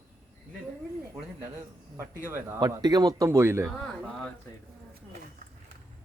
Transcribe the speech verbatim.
പട്ടിക മൊത്തം പോയില്ലേ?